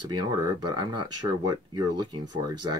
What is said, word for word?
to be in order, but I'm not sure what you're looking for exactly.